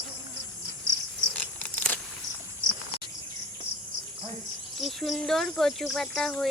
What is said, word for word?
কি সুন্দর কচু পাতা হয়ে